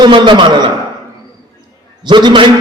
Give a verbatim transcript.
মুসলমানরা মানে না। যদি